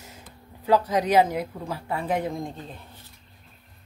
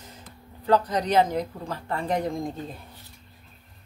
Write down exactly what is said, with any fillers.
vlog harian ya ibu rumah tangga yang ini iki.